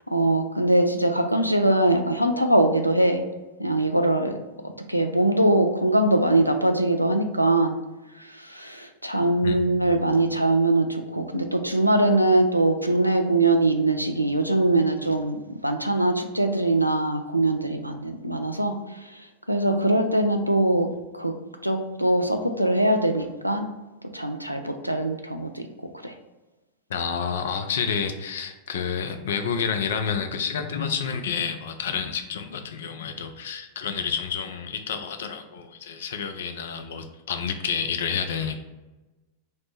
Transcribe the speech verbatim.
어 근데 진짜 가끔씩은 약간 현타가 오기도 해. 그냥 이거를 어떻게 몸도 건강도 많이 나빠지기도 하니까 네. 잠을 많이 자면은 좋고 근데 또 주말에는 또 국내 공연이 있는 시기 요즘에는 좀 많잖아. 축제들이나 공연들이 많은 많아서. 그래서 그럴 때는 또 그쪽도 서포트를 해야 되니까 또 잠 잘 못 자는 경우도 있고 그래. 아, 아, 확실히 그 외국이랑 일하면은 그 시간대 맞추는 게 어, 다른 직종 같은 경우에도 그런 일이 종종 있다고 하더라고. 이제 새벽이나 뭐 밤늦게 일을 해야 되니까.